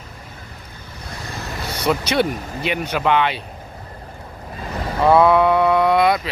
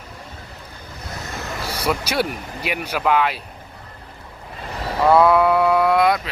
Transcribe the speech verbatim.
สดชื่นเย็นสบายอ๋อ